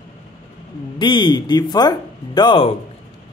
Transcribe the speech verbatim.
D. D for dog.